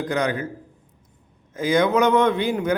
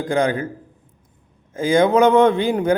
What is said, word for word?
இருக்கிறார்கள். எவ்வளவோ வீண் விரை